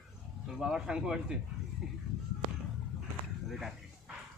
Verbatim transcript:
তোর বাবার সাঙ্গ আসছে।